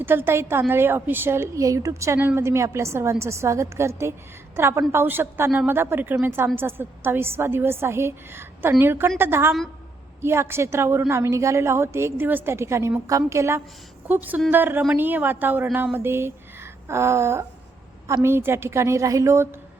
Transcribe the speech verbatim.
Sheetaltai Tandale official या YouTube चॅनलमध्ये मी आपल्या सर्वांचं स्वागत करते। तर आपण पाहू शकता नर्मदा परिक्रमेचा आमचा सत्तावीसवा दिवस आहे। तर निळकंठ धाम या क्षेत्रावरून आम्ही निघालेलो आहोत। एक दिवस त्या ठिकाणी मुक्काम केला। खूप सुंदर रमणीय वातावरणामध्ये आम्ही त्या ठिकाणी राहिलो।